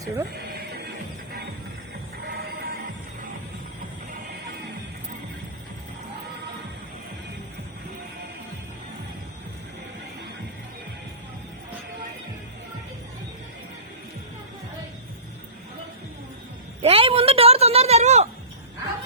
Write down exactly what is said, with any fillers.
చూడు ఏ ముందు డోర్ తొందర తెరువు.